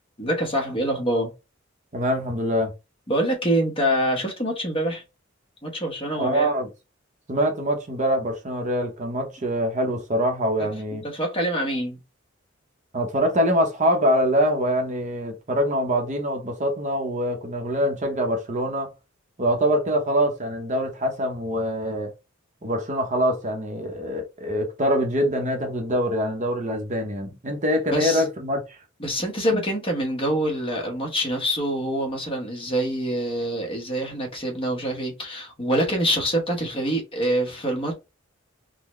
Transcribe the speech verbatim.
ازيك يا صاحبي؟ ايه الاخبار؟ تمام الحمد لله. بقول لك ايه، انت شفت ماتش امبارح؟ ماتش برشلونه والريال. اه، سمعت ماتش امبارح برشلونة والريال، كان ماتش حلو الصراحة انت انت ويعني اتفرجت عليه مع مين؟ انا اتفرجت عليه مع اصحابي على القهوة، يعني اتفرجنا مع بعضينا واتبسطنا وكنا كلنا بنشجع برشلونة. ويعتبر كده خلاص يعني الدوري اتحسم و... وبرشلونة خلاص يعني اقتربت جدا ان هي تاخد الدوري، يعني الدوري الاسباني. يعني انت ايه كان ايه رايك بس في الماتش؟ بس انت سيبك انت من جو ال- الماتش نفسه، وهو مثلا ازاي ازاي احنا كسبنا ومش عارف ايه. ولكن الشخصيه بتاعت الفريق آه، في الماتش